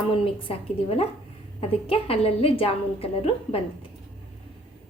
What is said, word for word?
Jamun mix ಹಾಕಿದ್ದೀವಲ್ಲ ಅದಕ್ಕೆ ಅಲ್ಲಲ್ಲಿ jamun colour ಬಂದಿದೆ.